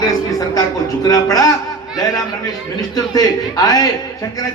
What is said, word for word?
कांग्रेस की सरकार को झुकना पड़ा। जयराम रमेश मिनिस्टर थे, आए, शंकर